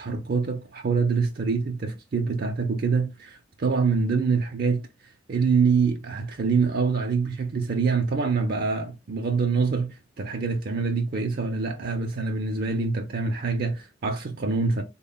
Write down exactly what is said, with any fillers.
تحركاتك، وحاول أدرس طريقة التفكير بتاعتك وكده. وطبعا من ضمن الحاجات اللي هتخليني أقبض عليك بشكل سريع، طبعا أنا بقى بغض النظر انت الحاجة اللي بتعملها دي كويسة ولا لأ، بس أنا بالنسبة لي انت بتعمل حاجة عكس القانون،